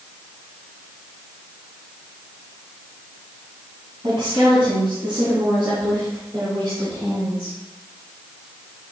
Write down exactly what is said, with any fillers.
Like skeletons, the sycamores uplift their wasted hands.